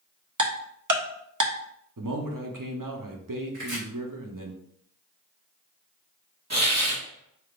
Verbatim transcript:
The moment I came out, I bathed in the river and then